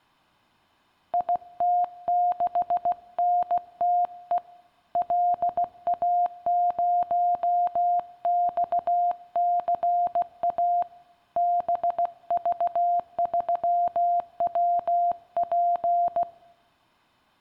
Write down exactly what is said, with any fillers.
(no speech)